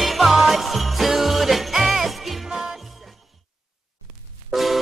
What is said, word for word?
voice to the